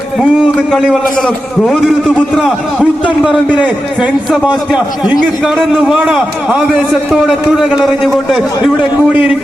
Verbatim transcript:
മൂന്ന് കളിവള്ളങ്ങളും ഗോതിരുത്തുപുത്ര പുത്തൻപറമ്പിലെ saint Sebastian ഇങ്ങ് കടന്നു വാട ആവേശത്തോടെ തുഴകളെറിഞ്ഞുകൊണ്ട് ഇവിടെ കൂടിയിരിക്കും.